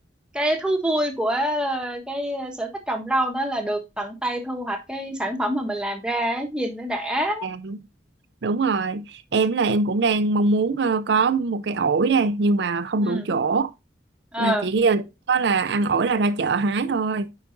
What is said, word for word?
Cái thú vui của cái sở thích trồng rau đó là được tận tay thu hoạch cái sản phẩm mà mình làm ra á, nhìn nó đã. À, đúng rồi, em là em cũng đang mong muốn ờ, có một cái ổi đây nhưng mà không đủ Ừ. chỗ, là Ờ. chỉ ờ, có là ăn ổi là ra chợ hái thôi.